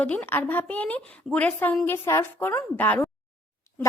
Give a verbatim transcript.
দিন আর ভাপিয়ে নিন, গুড়ের সঙ্গে সার্ভ করুন, দারুণ